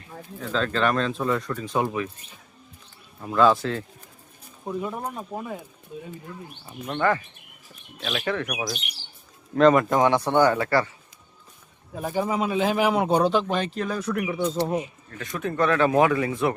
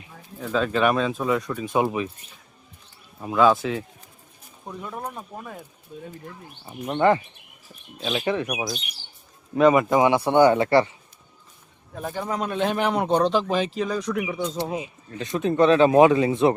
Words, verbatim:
এটা গ্রামীণ অঞ্চলের শুটিং চলবই। আমরা আছি আমরা না এলাকার ওইসব আছে মেহমান টেমান আছে না এলাকার এলাকার মেহমান এলে মেহমান ঘর থাকবো কি শুটিং করতে এটা শুটিং করে এটা মডেলিং যোগ